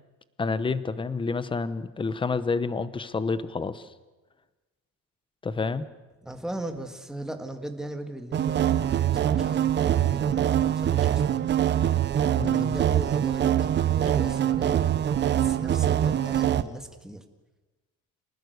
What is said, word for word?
انا ليه انت فاهم ليه مثلا الخمس دقايق دي ما قمتش صليت وخلاص؟ انت فاهم؟ انا فاهمك، بس لا انا بجد يعني باجي بالليل بنام ما بصليش اصلا. بجد الموضوع ده جدا بالنسبه لي، اصلا بحس نفسي ان انا قاعد مع ناس كتير.